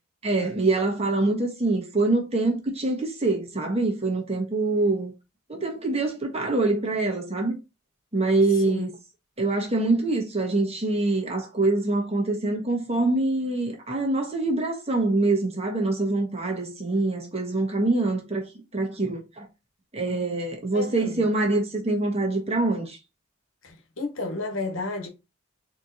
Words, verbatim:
É, e ela fala muito assim, foi no tempo que tinha que ser, sabe? Foi no tempo, no tempo que Deus preparou ali pra ela, sabe? Sim. Mas eu acho que é muito isso, a gente, as coisas vão acontecendo conforme a nossa vibração mesmo, sabe? A nossa vontade, assim, as coisas vão caminhando para para aquilo. É, você e seu Então marido, você tem vontade de ir pra onde? então, na verdade